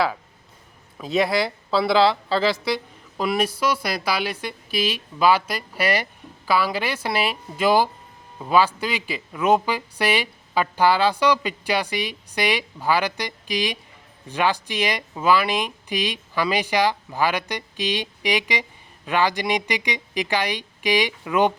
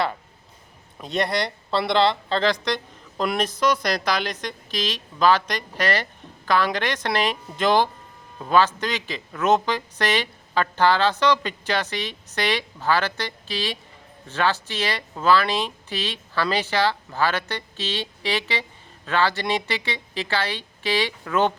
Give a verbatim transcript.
यह पंद्रह अगस्त उन्नीस सौ सैंतालीस की बात है। कांग्रेस ने जो वास्तविक रूप से अठारह सौ पचासी से भारत की राष्ट्रीय वाणी थी, हमेशा भारत की एक राजनीतिक इकाई के रूप